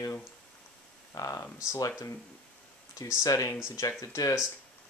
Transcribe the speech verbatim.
um, select and do settings, eject the disk,